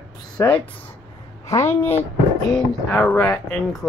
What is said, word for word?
Let's hang it in our enclosure.